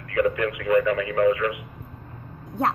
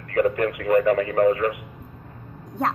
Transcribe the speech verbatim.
You got a pen so you can write down my email address? Yeah.